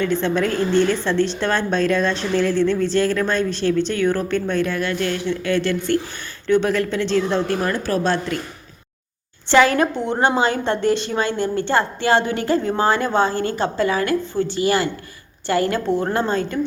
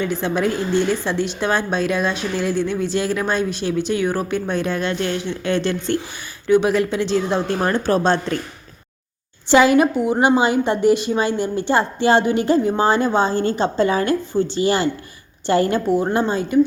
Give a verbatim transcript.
ഡിസംബറിൽ ഇന്ത്യയിലെ സതീഷ് ധവാൻ ബഹിരാകാശ നിലയിൽ നിന്ന് വിജയകരമായി വിക്ഷേപിച്ച യൂറോപ്യൻ ബഹിരാകാശ ഏജൻസി രൂപകൽപ്പന ചെയ്ത ദൗത്യമാണ് പ്രോബാ ത്രീ. ചൈന പൂർണ്ണമായും തദ്ദേശീയമായി നിർമ്മിച്ച അത്യാധുനിക വിമാനവാഹിനി കപ്പലാണ് ഫുജിയാൻ. ചൈന പൂർണ്ണമായിട്ടും